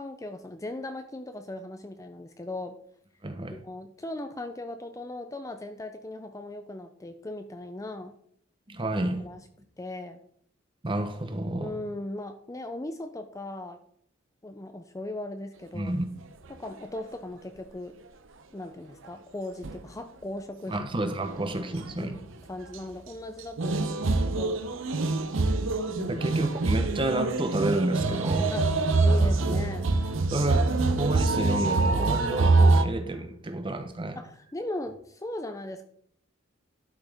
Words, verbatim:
環境がその善玉菌とかそういう話みたいなんですけど、はいはい、腸の環境が整うと、まあ、全体的に他も良くなっていくみたいなはい。らしくて、なるほうど。ん、まあね、お味噌とか、お、まあ、お醤油はあれですけど、うん。とかお豆腐とかも結局、なんていうんですか、麹っていうか発酵食あ、品そうです。発酵食品ですね。感じなので同じだと思うんですけど、結局僕めっちゃ納豆食べるんですけど、あ、いいですね。それは氷水飲んでも同じような効果得れてるってことなんですかね。あ、でもそうじゃないです